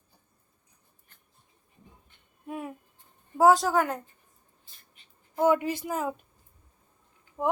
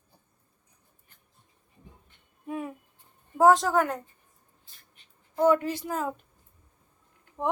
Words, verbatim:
হুম বস ওখানে, ওঠ বিছনায় ওঠ।